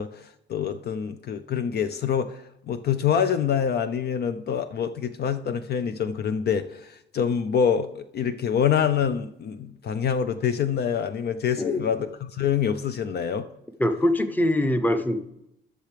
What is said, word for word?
또 어떤 그 그런 게 서로 뭐 더 좋아졌나요? 아니면은 또 뭐 어떻게 좋아졌다는 표현이 좀 그런데 좀 뭐 이렇게 원하는 방향으로 되셨나요? 아니면 재수해봐도 큰 소용이 없으셨나요? 그러니까 솔직히 말씀